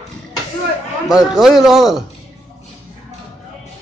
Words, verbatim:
Bal, hooyo la hadal.